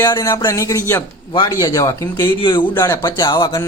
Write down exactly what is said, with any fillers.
આપણે નીકળી ગયા વાડિયા જવા, કેમ કે એરિયો ઉડાડે પચા આવા